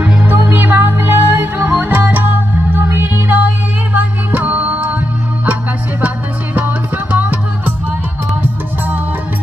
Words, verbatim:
(no speech)